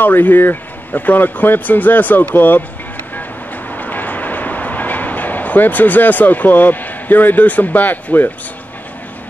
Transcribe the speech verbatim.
here in front of Clemson's Esso Club. Clemson's Esso Club. Get ready to do some backflips.